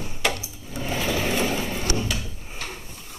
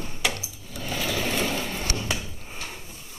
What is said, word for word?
(no speech)